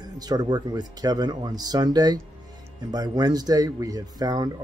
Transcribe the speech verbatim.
and started working with Kevin on Sunday. And by Wednesday, we had found